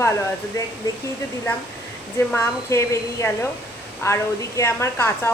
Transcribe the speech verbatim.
ভালো আছে, দেখিয়েই তো দিলাম যে মাম খেয়ে বেরিয়ে গেল। আর ওদিকে আমার কাঁচা